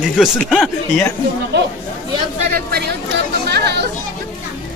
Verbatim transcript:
Gigos na. Yan. Di ang sarag pa rin sa mga house.